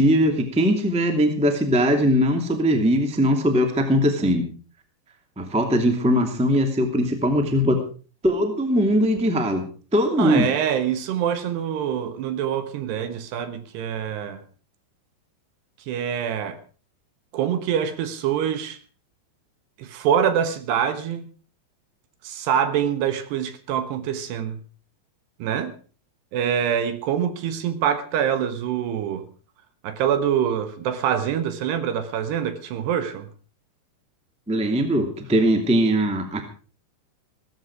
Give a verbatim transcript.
que quem estiver dentro da cidade não sobrevive se não souber o que está acontecendo. A falta de informação ia ser o principal motivo para todo mundo ir de ralo. Todo Ah, mundo. é, isso mostra no, no The Walking Dead, sabe? Que é, que é como que as pessoas fora da cidade sabem das coisas que estão acontecendo, né? É, e como que isso impacta elas. O, aquela do, da Fazenda, você lembra da Fazenda que tinha o Herschel? Lembro que teve, tem a, a